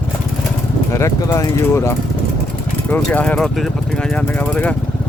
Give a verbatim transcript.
ਰਕਦਾ ਨਹੀਂ ਜ਼ੋਰ ਆ ਕਿਉਂਕਿ ਆਹ ਰੁੱਤ 'ਚ ਪੱਤੀਆਂ ਜਾਂਦੀਆਂ ਵਧੀਆ